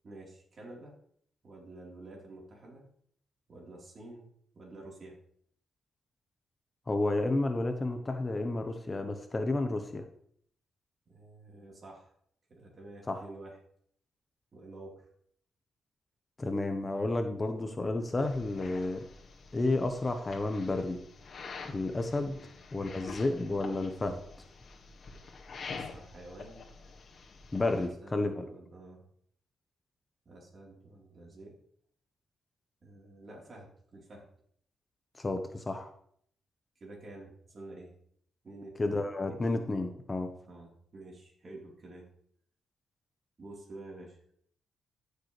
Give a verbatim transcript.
ماشي، كندا ولا الولايات المتحدة ولا الصين ولا روسيا؟ هو يا إما الولايات المتحدة يا إما روسيا، بس تقريبا روسيا. آه صح كده، تمام، اتنين صح. واحد. الله ينور. تمام، هقول لك برضو سؤال سهل. آه، إيه أسرع حيوان بري؟ الأسد ولا الذئب ولا الفهد؟ أسرع حيوان. بري، أسد خلي بالك. ولا أسد ولا ذئب؟ آه لا، فهد، الفهد. شاطر، صح. كده كام وصلنا إيه؟ اتنين اتنين كده اتنين اتنين. اتنين اه اه ماشي، حلو الكلام. بص بقى يا باشا،